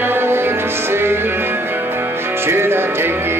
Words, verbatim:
Should I take it?